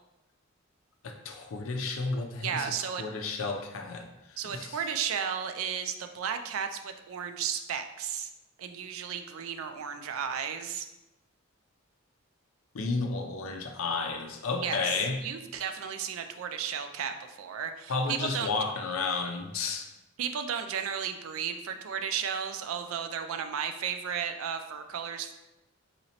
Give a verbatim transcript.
A tortoiseshell? What the heck is Yeah, a so a tortoiseshell cat? so a tortoiseshell is the black cats with orange specks and usually green or orange eyes. Green or orange eyes, Yes, okay. you've definitely seen a tortoiseshell cat before. Probably People just don't walking around. people don't generally breed for tortoiseshells, although they're one of my favorite, uh, fur colors.